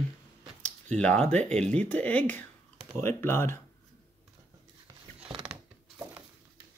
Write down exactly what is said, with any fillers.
lade et lite egg på et blad.